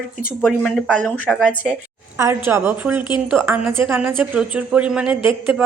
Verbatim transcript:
কিছু পরিমাণে পালং শাক আছে। আর জবা ফুল কিন্তু আনাচে কানাচে প্রচুর পরিমাণে দেখতে পাওয়া